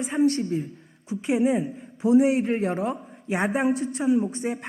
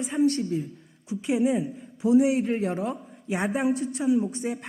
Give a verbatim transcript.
삼십 일 국회는 본회의를 열어 야당 추천 몫의